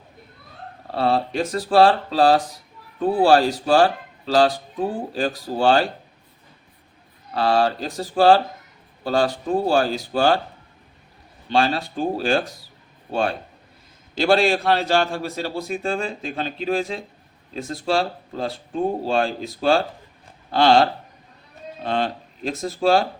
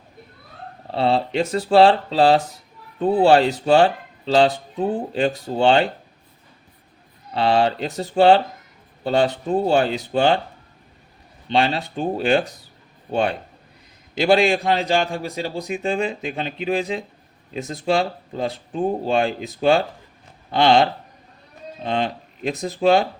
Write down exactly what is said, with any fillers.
X square plus two Y square plus two x Y আর x square plus two Y square minus two x Y. এবারে এখানে যা থাকবে সেটা বসিয়ে দিতে হবে। তো এখানে কী রয়েছে, x square plus two Y square আর এক্স স্কোয়ার